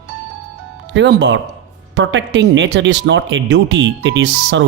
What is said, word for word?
Remember, protecting nature is not a duty, it is service.